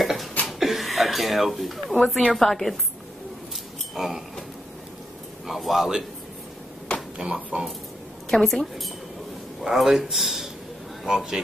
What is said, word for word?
I can't help it. What's in your pockets? Um, my wallet and my phone. Can we see? Wallet. Well, J